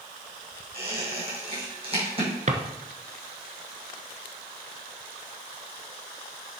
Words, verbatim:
(no speech)